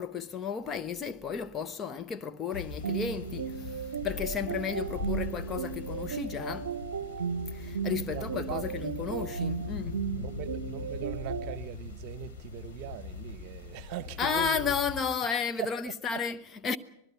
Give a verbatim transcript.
questo nuovo paese e poi lo posso anche proporre ai miei clienti, perché è sempre meglio proporre qualcosa che conosci già rispetto a qualcosa che non conosci. Mm. Non vedo, non vedo una carriera di zainetti peruviani lì che anche ah no no eh, vedrò di stare eh,